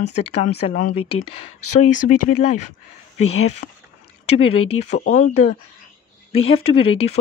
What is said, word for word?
that comes along with it. So is it with life. We have to be ready for all the we have to be ready for